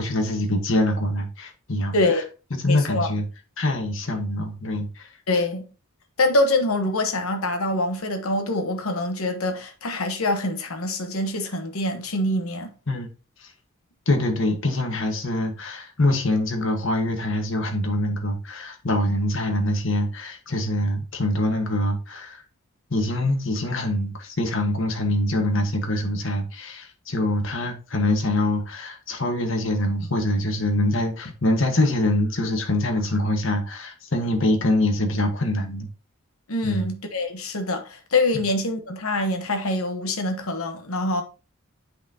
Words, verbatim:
觉得自己给接了过来一样，对，就真的感没错。觉太像了。对，对，但窦靖童如果想要达到王菲的高度，我可能觉得他还需要很长的时间去沉淀、去历练。嗯，对对对，毕竟还是目前这个华语乐坛还是有很多那个老人在的，那些就是挺多那个已经已经很非常功成名就的那些歌手在，就他可能想要超越这些人，或者就是能在能在这些人就是存在的情况下分一杯羹也是比较困难的。嗯，嗯对，是的。对于嗯年轻的他而言，他还有无限的可能。然后。